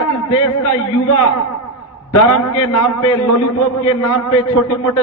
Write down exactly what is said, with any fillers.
इस देश का युवा धर्म के नाम पे, लॉलीपॉप के नाम पे, छोटे मोटे